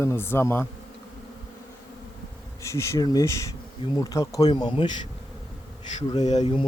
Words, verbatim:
zaman şişirmiş, yumurta koymamış. Şuraya yumurta